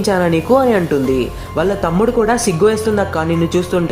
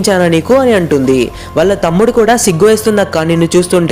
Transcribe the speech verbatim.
నీకు అని అంటుంది. వాళ్ళ తమ్ముడు కూడా సిగ్గు వేస్తుందక్క నిన్ను చూస్తుంటే